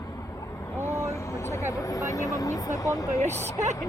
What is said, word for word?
O, poczekaj, bo chyba nie mam nic na konto jeszcze.